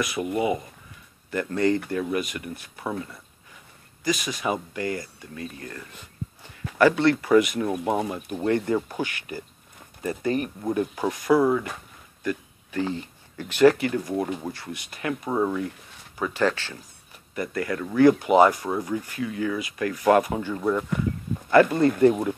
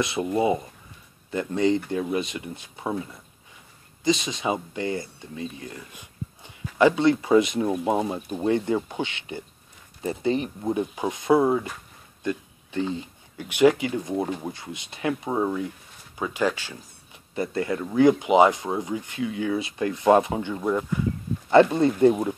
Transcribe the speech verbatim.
a law that made their residence permanent. This is how bad the media is. I believe President Obama, the way they're pushed it, that they would have preferred that the executive order, which was temporary protection, that they had to reapply for every few years, pay five hundred, whatever. I believe they would have